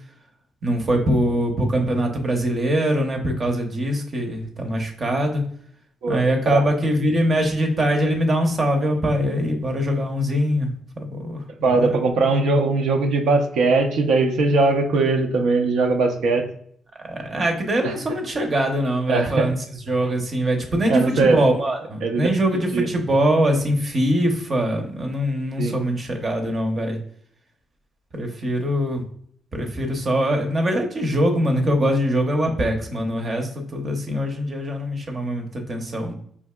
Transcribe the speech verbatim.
Não foi pro, pro Campeonato Brasileiro, né? Por causa disso, que tá machucado. Aí Pô, acaba que vira e mexe de tarde, ele me dá um salve, eu pai, e aí, bora jogar umzinho, por favor. dá pra dá pra comprar um, jo um jogo de basquete, daí você joga com ele também, ele joga basquete. É, que daí eu não sou muito chegado, não, velho, falando desses jogos assim, velho. Tipo, nem de Eu não sei, futebol, mano. ele Nem jogo de de, futebol, assim, FIFA, eu não, não sou de, muito chegado, não, velho. Prefiro. Prefiro só. Na verdade, de jogo, mano, o que eu gosto de jogo é o Apex, mano. O resto, tudo assim, hoje em dia já não me chama muito atenção.